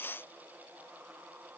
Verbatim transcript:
(no speech)